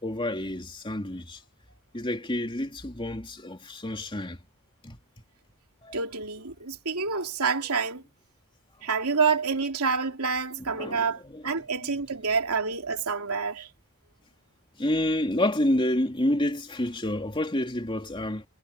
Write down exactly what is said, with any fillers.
over a sandwich. It's like a little bounce of sunshine. Totally. Speaking of sunshine, have you got any travel plans coming up? I'm itching to get away uh, somewhere. Mm, not in the immediate future, unfortunately, but um,